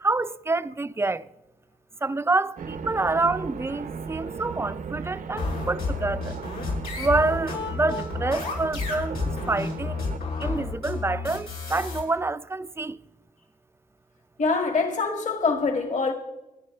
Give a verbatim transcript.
how scared they get. Some because people around they seem so confident and put together, while the depressed person is fighting invisible battles that no one else can see. Yeah, that sounds so comforting. All